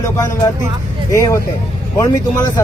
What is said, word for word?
लोकांवरती हे होते. म्हणून मी तुम्हाला